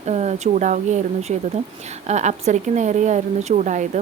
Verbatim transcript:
ചൂടാവുകയായിരുന്നു ചെയ്തത്. അപ്സരയ്ക്ക് നേരെയായിരുന്നു ചൂടായത്.